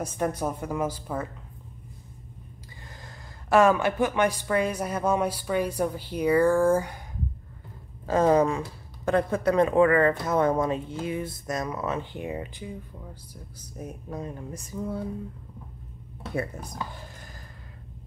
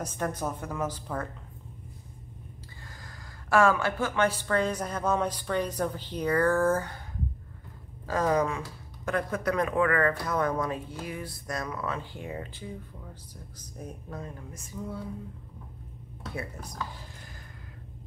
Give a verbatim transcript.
a stencil for the most part. Um, I put my sprays, I have all my sprays over here, um, but I put them in order of how I want to use them on here. Two, four, six, eight, nine, I'm missing one. Here it is.